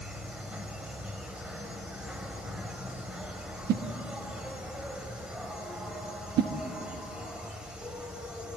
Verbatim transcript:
(no speech)